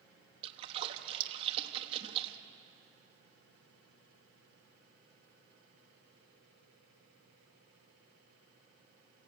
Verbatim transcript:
(no speech)